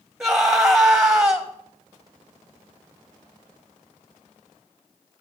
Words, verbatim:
(no speech)